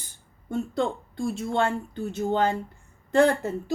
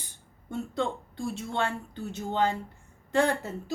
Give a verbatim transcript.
untuk tujuan-tujuan tertentu.